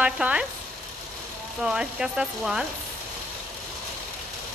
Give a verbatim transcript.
Five times? So I guess that's once.